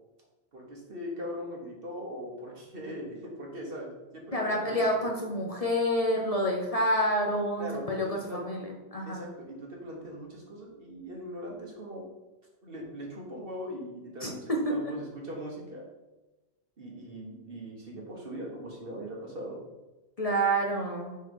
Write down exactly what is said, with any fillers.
¿por qué este cabrón me gritó? ¿O por qué? ¿Por qué? ¿Sabes? Siempre... Que habrá peleado con su mujer, lo dejaron, claro, se peleó con su familia. Ajá. Exacto, y tú te planteas muchas cosas y, y el ignorante es como, le, le chupa un huevo y literalmente se quita la voz, escucha música y, y, y sigue por su vida como si nada hubiera pasado. Claro.